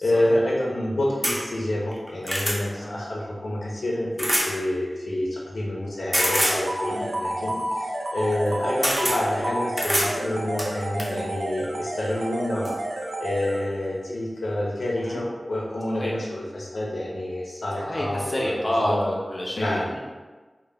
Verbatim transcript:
آآ أيضًا بطء الاستجابة، يعني عندما تتأخر الحكومة كثيرًا في في في تقديم المساعدات إلى كل الأماكن. آآ أيضًا في بعض الأحيان تجد أن المواطنين يعني يستغلون آآ تلك الكارثة ويقومون صحيح. بنشر الفساد يعني أي السرقة كالسرقة و وكل شيء نعم. يعني.